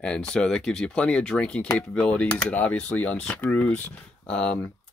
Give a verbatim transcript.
And so that gives you plenty of drinking capabilities. It obviously unscrews um,